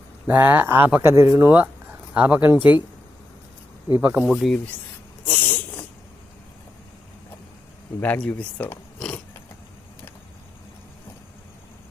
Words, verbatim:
ఆ పక్క తిరుగు నువ్వు, ఆ పక్క నుంచి ఈ పక్క ముడ్డు చూపిస్తా, బ్యాగ్ చూపిస్తావు.